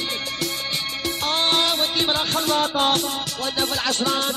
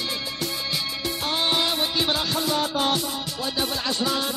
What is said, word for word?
آه ودي من خلاطة والنبي العشران